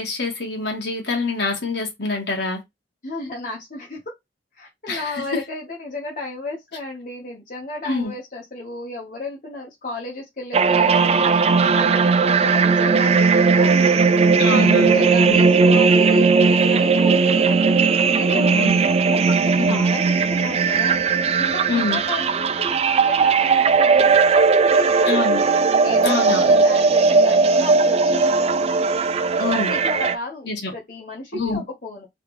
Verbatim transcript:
Waste చేసి మన జీవితాలని నాశనం చేస్తుందంటారా? నాశనం నా వరకైతే నిజంగా టైమ్ వేస్టే అండి. నిజంగా టైమ్ హ్మ్. వేస్ట్ అసలు. ఎవ్వరెళ్తున్నారు కాలేజెస్‌కెళ్ళే పిల్లలున్నారు. అవునవును. లేదంటే జాబ్‌కి వెళ్ళడానికి చూస్తున్నారు. నేను ఒక్కొక్కటి నేను ఆలోచిస్తున్నాను కదా! ఇంకా మిగతా హ్మ్. టైమనేది పిల్లలకి వేస్ట్ చేయకూడదు కదా! అవును. ఏదో ఒక అవునవును. గ్రాడ్యుయేషన్ టైమ్‌లో అప్పుడొచ్చింది. ఓహ్! ఇప్పుడు అలా కాదు. నిజం. ప్రతి మనిషికి హ్మ్. ఒక ఫోను.